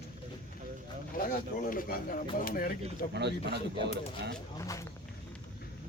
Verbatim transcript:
அழகா சோழல் உட்காந்து நம்மளால இறக்கிட்டு தப்பு